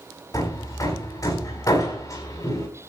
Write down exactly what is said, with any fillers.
(no speech)